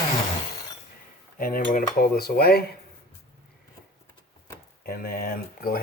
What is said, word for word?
And then we're going to pull this away. And then go ahead.